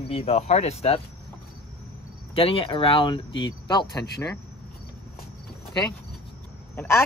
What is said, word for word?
Be the hardest step, getting it around the belt tensioner. Okay, and